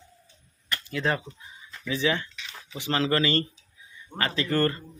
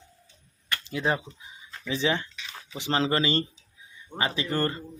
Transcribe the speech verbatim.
ये देखो এই যে ওসমান গনি আতিকুর